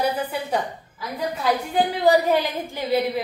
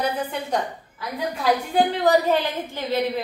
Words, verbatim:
करत असेल तर, आणि जर खालची जर मी वर घ्यायला घेतले व्हेरी